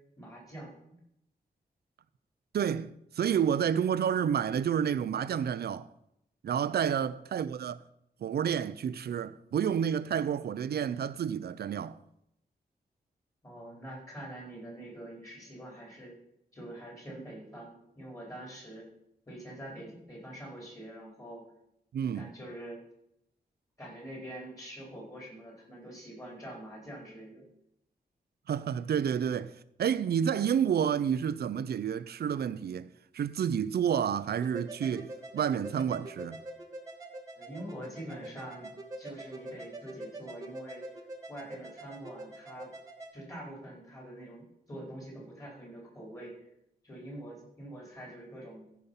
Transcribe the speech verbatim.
麻酱。对，所以我在中国超市买的就是那种麻酱蘸料，然后带到泰国的火锅店去吃，不用那个泰国火锅店它自己的蘸料。哦，那看来你的那个饮食习惯还是就还偏北方，因为我当时我以前在北北方上过学，然后感嗯。就是感觉那边吃火锅什么的，他们都习惯蘸麻酱之类的。对对对对，哎，你在英国你是怎么解决吃的问题？是自己做啊，还是去外面餐馆吃？英国基本上就是你得自己做，因为外边的餐馆它就大部分它的那种做的东西都不太合你的口味。就英国英国菜就是各种